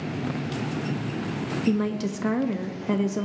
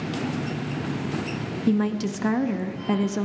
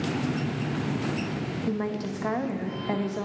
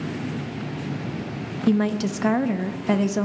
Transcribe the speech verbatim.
He might discard her at his own